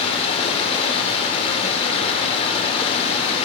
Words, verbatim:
(no speech)